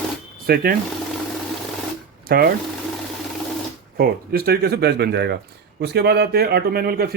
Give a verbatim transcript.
Second, third, fourth, इस तरीके से बैच बन जाएगा। उसके बाद आते हैं ऑटो मैनुअल का